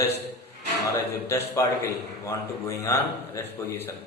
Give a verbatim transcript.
Test. हमारा जो test particle want to going on rest position.